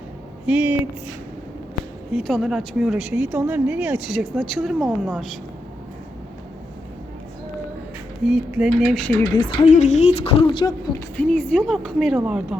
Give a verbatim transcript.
Yiğit. Yiğit onları açmaya uğraşıyor. Yiğit onları nereye açacaksın? Açılır mı onlar? Yiğit'le Nevşehir'deyiz. Hayır Yiğit, kırılacak bu. Seni izliyorlar kameralardan.